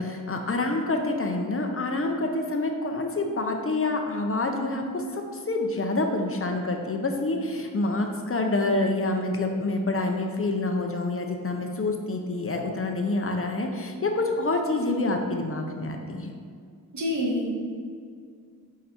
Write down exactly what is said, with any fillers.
अ, आराम करते टाइम ना आराम करते समय कौन-सी बातें या आवाज़ जो है आपको सबसे ज़्यादा परेशान करती है? बस ये मार्क्स का डर या मतलब मैं पढ़ाई में फ़ेल ना हो जाऊँ या जितना मैं सोचती थी अ, उतना नहीं आ रहा है या कुछ और चीज़ें भी आपके दिमाग में आती हैं? जी।